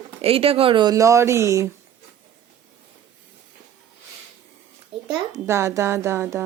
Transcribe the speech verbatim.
এইটা করো লরি। এটা দা দা দা দা